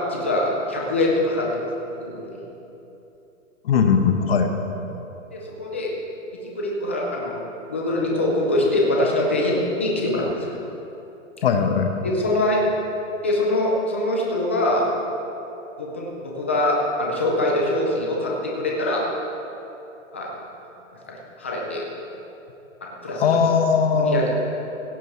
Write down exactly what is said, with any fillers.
実はひゃくえんとか払ってます、空港に。うんうんうん、はい。で、そこでいちクリックは、あの、Google に広告して、私のページに来てもらうんですよ。はいはい。で、その、で、その、その人が、僕の、僕が、あの、紹介の商品を買ってくれたら、あ、なんか、晴れて、あの、プラス売り上げ。